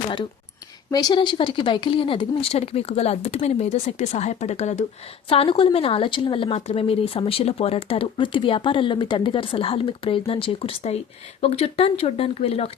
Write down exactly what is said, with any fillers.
వారు మేషరాశి వారికి వైకల్యాన్ని అధిగమించడానికి మీకు గల అద్భుతమైన మేధాశక్తి సహాయపడగలదు. సానుకూలమైన ఆలోచనల వల్ల మాత్రమే మీరు ఈ సమస్యలో పోరాడతారు. వృత్తి వ్యాపారాల్లో మీ తండ్రి గారి సలహాలు మీకు ప్రయోజనాన్ని చేకూరుస్తాయి. ఒక చుట్టాన్ని చూడడానికి వెళ్ళిన ఒక